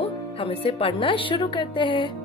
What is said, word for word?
हम इसे पढ़ना शुरू करते हैं।